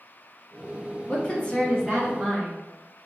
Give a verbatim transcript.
What concern is that of mine?